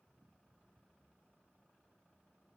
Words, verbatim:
(no speech)